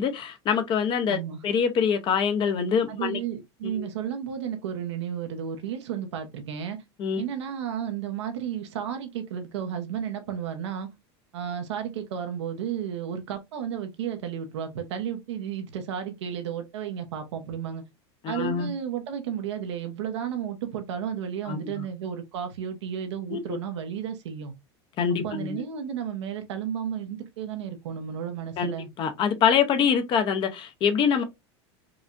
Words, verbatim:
நமக்கு வந்து அந்த ஆமா. பெரிய பெரிய காயங்கள் வந்து அது மன்னிக் ம். நீங்க சொல்லும்போது எனக்கு ஒரு நினைவு வருது. ஒரு ரீல்ஸ் வந்து பார்த்துருக்கேன். ம். என்னன்னா, இந்த மாதிரி சாரி கேட்கறதுக்கு ஹஸ்பண்ட் என்ன பண்ணுவாருன்னா, ஆ சாரி கேட்க வரும்போது ஒரு கப்ப வந்து அவ கீழ தள்ளி விட்டுருவா. அப்ப தள்ளி விட்டு இது இதுட்ட சாரி கேளு. இத ஒட்ட வைங்க பார்ப்போம் அப்படிம்பாங்க. ஆ. அது வந்து ஒட்ட வைக்க முடியாது இல்லையா? எவ்வளோதான் நம்ம ஒட்டு போட்டாலும் அது வழியா வந்துட்டு ஆமா. அந்த ஒரு காஃபியோ, டீயோ ஏதோ ம். ஊத்துறோம்னா வலி தான் செய்யும். அப்போ அந்த கண்டிப்பாங்க. நினைவு வந்து நம்ம மேல தழும்பாம இருந்துகிட்டே தானே இருக்கும் நம்மளோட மனசுல. கண்டிப்பா. அது பழையபடி இருக்காது. அந்த எப்படி நம்ம